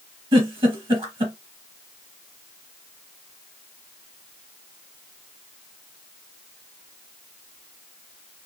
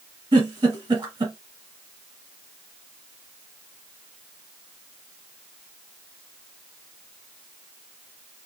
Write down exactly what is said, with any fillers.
(no speech)